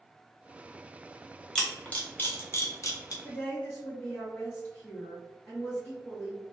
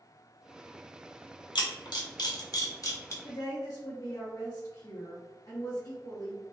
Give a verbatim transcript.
Today this would be a rest cure, and was equally